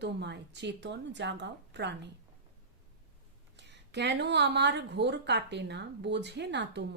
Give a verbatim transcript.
তোমায় চেতন জাগাও প্রাণে। কেন আমার ঘোর কাটে না বোঝে না তো